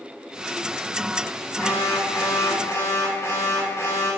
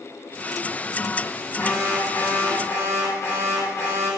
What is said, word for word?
(no speech)